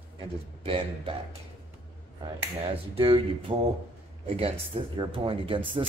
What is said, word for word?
and just bend back. All right, and as you do, you pull against this, you're pulling against this